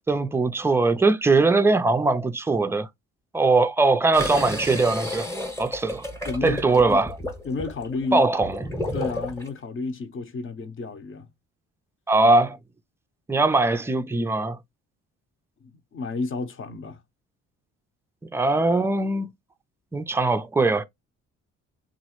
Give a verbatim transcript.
真不错，就觉得那边好像蛮不错的。哦哦，我看到装满缺掉那个，好扯哦，太多了吧？有没有考虑爆桶？对啊，有没有考虑一起过去那边钓鱼啊？好啊，你要买 S U P 吗？买一艘船吧。啊，船好贵哦。